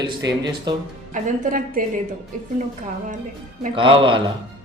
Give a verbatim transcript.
తెలిస్తే ఏం చేస్తావు? అదంతా నాకు తెలియదు. ఇప్పుడు నువ్వు కావాలి. కావాలా?